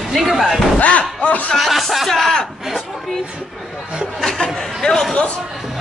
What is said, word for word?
Linkerbuik. Ah! Oh, sta! Is het niet? Heel wat trots.